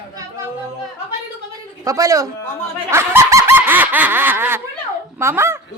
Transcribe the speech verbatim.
Papalo. Papalo. Mama?